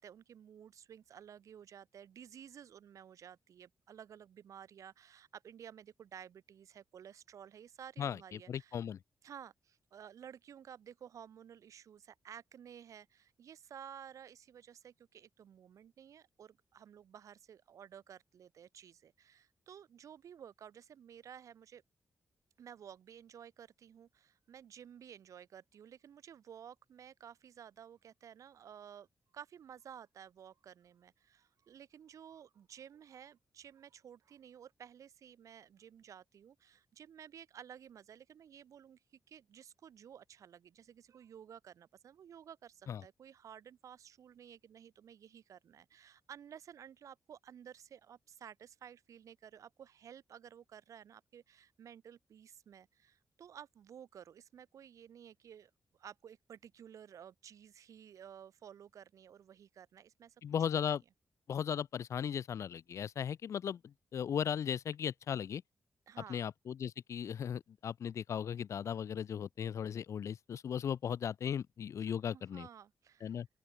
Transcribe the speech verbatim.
सकते हैं, उनके मूड स्विंग्स अलग ही हो जाते हैं, डिजीजेस उनमें हो जाती है, अलग अलग बीमारियां। अब इंडिया में देखो डायबिटीज है, कोलेस्ट्रॉल है, ये सारी हाँ, ये बीमारियां। बड़ी कॉमन। हाँ, अ, लड़कियों का आप देखो हार्मोनल इश्यूज है, एक्ने है, ये सारा इसी वजह से है, क्योंकि एक तो मूवमेंट नहीं है और हम लोग बाहर से ऑर्डर कर लेते हैं चीज़ें। तो जो भी वर्कआउट जैसे मेरा है, मुझे मैं वॉक भी एंजॉय करती हूँ, मैं जिम भी एंजॉय करती हूँ, लेकिन मुझे वॉक में काफ़ी ज़्यादा वो कहते हैं ना, अ, काफ़ी मज़ा आता है वॉक करने में। लेकिन जो जिम है, जिम मैं छोड़ती नहीं हूँ और पहले से ही मैं जिम जाती हूँ। जिम में भी एक अलग ही मज़ा है, लेकिन मैं ये बोलूँगी कि, कि जिसको जो अच्छा लगे, जैसे किसी को योगा करना पसंद है वो योगा कर हाँ, सकता है, कोई हार्ड एंड फास्ट रूल नहीं है कि नहीं तुम्हें यही करना है। अनलेस एंड अनटिल आपको अंदर से आप सेटिस्फाइड फील नहीं कर रहे हो, आपको हेल्प अगर वो कर रहा है ना आपके मेंटल पीस में, तो आप वो करो। इसमें कोई ये नहीं है कि आपको एक पर्टिकुलर चीज़ ही फॉलो करनी है और वही करना है, इसमें ऐसा कि कुछ बहुत भी ज़्यादा नहीं है। बहुत ज़्यादा परेशानी जैसा ना लगे, ऐसा है कि मतलब अ, ओवरऑल जैसा कि अच्छा लगे अपने हाँ, आप को, जैसे कि आपने देखा होगा कि दादा वगैरह जो होते हैं थोड़े से ओल्ड एज, तो सुबह-सुबह पहुँच जाते हैं यो योगा करने, हाँ, है ना?